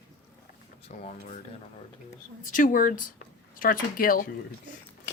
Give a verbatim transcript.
It's a long word. I don't know what it is. It's two words. Starts with Gil. Two words.